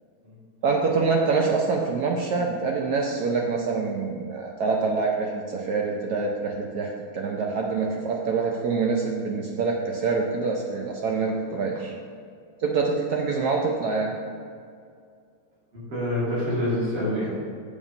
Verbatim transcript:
فأنت طول ما أنت ماشي أصلا في الممشى بتقابل ناس يقول لك مثلا تعالى أطلعك رحلة سفاري، طلعت رحلة يخت، الكلام ده لحد ما تشوف أكتر واحد فيهم مناسب بالنسبة لك كسعر وكده. أصل الأسعار هناك بتتغير، تبدأ تطل- تحجز معاه وتطلع يعني. ب- ده في اللذيذ قوي يعني.